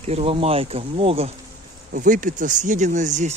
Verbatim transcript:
Первомайка. Много выпито, съедено здесь.